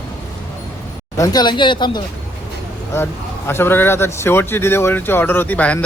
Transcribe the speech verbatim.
लंक्या लंक्या येत थांब तुम्ही. अशा प्रकारे आता शेवटची डिलिव्हरीची ऑर्डर होती बाहेर.